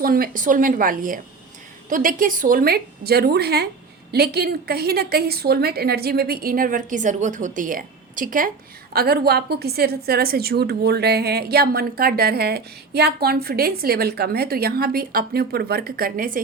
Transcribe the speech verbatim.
Soulmate वाली है। तो देखिए सोलमेट ज़रूर हैं, लेकिन कहीं ना कहीं सोलमेट एनर्जी में भी इनर वर्क की ज़रूरत होती है, ठीक है। अगर वो आपको किसी तरह से झूठ बोल रहे हैं या मन का डर है या कॉन्फिडेंस लेवल कम है, तो यहाँ भी अपने ऊपर वर्क करने से